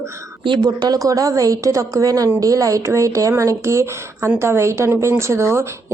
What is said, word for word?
ఈ బుట్టలు కూడా వెయిట్ తక్కువేనండి, లైట్ వెయిటే, మనకి అంత వెయిట్ అనిపించదు.